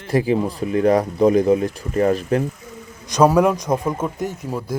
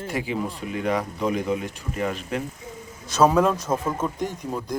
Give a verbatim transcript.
থেকে মুসল্লিরা দলে দলে ছুটে আসবেন। সম্মেলন সফল করতে ইতিমধ্যে